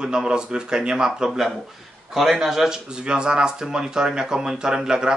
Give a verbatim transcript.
płynną rozgrywkę, nie ma problemu. Kolejna rzecz związana z tym monitorem jako monitorem dla gracza.